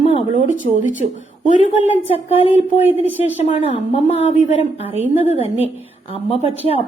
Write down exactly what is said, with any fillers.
അമ്മ അവളോട് ചോദിച്ചു. ഒരു കൊല്ലം ചക്കാലയിൽ പോയതിനു ശേഷമാണ് അമ്മമ്മ ആ വിവരം അറിയുന്നത് തന്നെ. അമ്മ പക്ഷെ